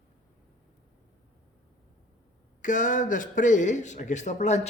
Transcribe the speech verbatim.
que després aquesta planxa